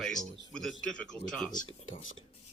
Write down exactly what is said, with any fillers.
faced with a difficult task.